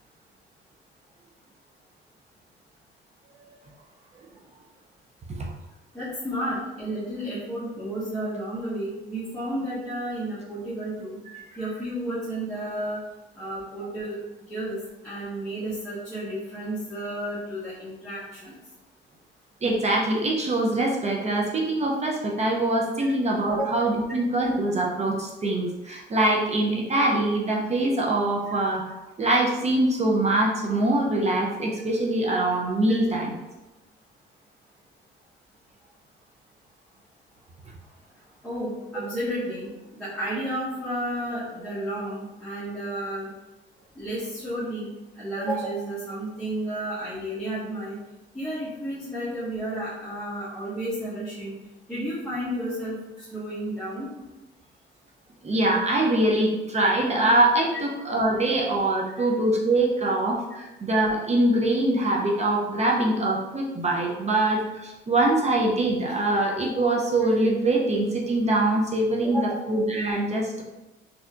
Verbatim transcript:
That's smart. A little effort goes a long way. We found that uh, in a Portugal too. A few words in the uh, Portuguese and made such a difference uh, to the interactions. Exactly, it shows respect. Uh, speaking of respect, I was thinking about how different cultures approach things. Like in Italy, the phase of uh, life seems so much more relaxed, especially around meal times. Oh, absolutely. The idea of uh, the long and uh, less slowly lunch is uh, something uh, I really admire. Here it feels like uh, we are uh, always rushing. Did you find yourself slowing down? Yeah, I really tried. Uh, I took a day or two to shake off the ingrained habit of grabbing a quick bite, but once I did, uh, it was so liberating sitting down, savoring the food, and just